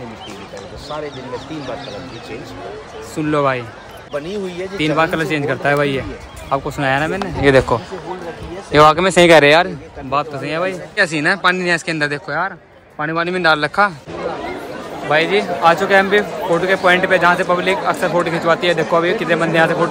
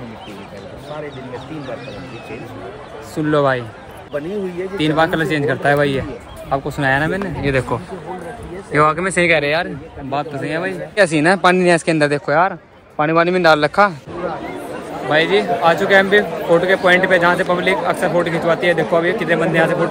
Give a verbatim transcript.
सारे दिन में तीन बार कलर चेंज। सुन लो भाई, बनी हुई है तीन बार कलर चेंज करता है भाई ये, आपको सुनाया ना मैंने। ये देखो, ये वाकई में सही कह रहे हैं यार, बात तो सही है भाई। क्या सीन है, पानी नहीं है इसके अंदर, देखो यार पानी वानी में डाल रखा। भाई जी आ चुके हैं हम भी फोटो के पॉइंट पे, जहाँ से पब्लिक अक्सर फोटो खिंचवाती है। देखो अभी कितने बंदे यहाँ से फोटो